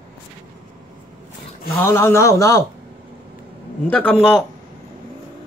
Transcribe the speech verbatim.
No no no no， 唔得咁惡。